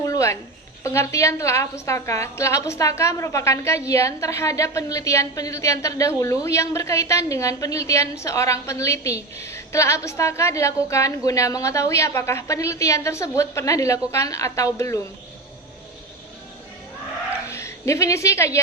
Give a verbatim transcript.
Puluhan. Pengertian telaah pustaka. Telaah pustaka merupakan kajian terhadap penelitian-penelitian terdahulu yang berkaitan dengan penelitian seorang peneliti. Telaah pustaka dilakukan guna mengetahui apakah penelitian tersebut pernah dilakukan atau belum. Definisi kajian